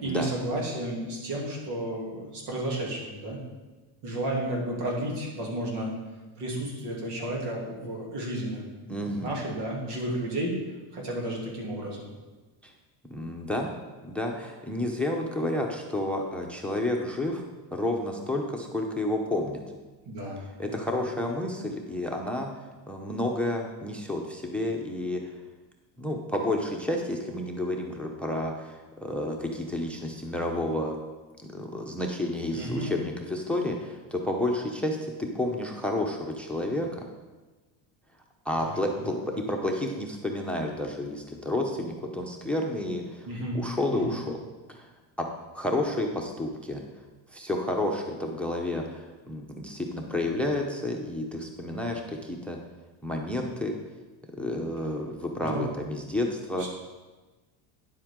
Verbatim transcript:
и Да. согласием с тем, что с произошедшим, да. Желанием как бы продлить, возможно, присутствие этого человека в жизни Мгм. наших, да, живых людей, хотя бы даже таким образом. М, да, да. Не зря вот говорят, что, э, человек жив ровно столько, сколько его помнят. Да. Это хорошая мысль, и она, э, многое несет в себе. И, ну, по большей части, если мы не говорим пр про, э, какие-то личности мирового, э, значения из Мгм. учебников истории, то по большей части ты помнишь хорошего человека, а пла Так. пл и про плохих не вспоминаешь, даже если это родственник. Вот он скверный, и Мгм. ушел и ушел. А хорошие поступки, все хорошее- это в голове, м, действительно проявляется, и ты вспоминаешь какие-то моменты, э, вы правы, Да. там из детства.